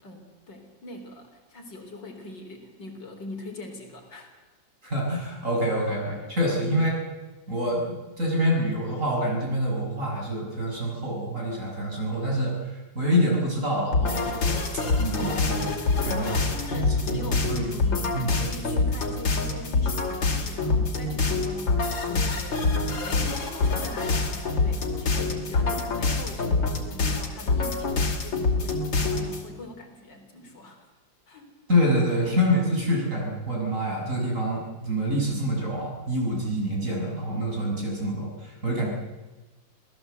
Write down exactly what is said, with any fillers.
嗯，对，那个下次有机会可以那个给你推荐几个。OK OK OK，确实，因为我在这边旅游的话，我感觉这边的文化还是非常深厚，文化历史还非常深厚，但是我又一点都不知道，然后嗯，感觉这次机会有机会有可以去看一些这边历史的故事，然后在这边的话，呃，每一个后面的来对，去了解他们的背后会更有感觉。怎么说？对对对，因为每次去就感觉我的妈呀，这个地方怎么历史这么久啊？一五几几年建的，然后那个时候建这么多，我就感觉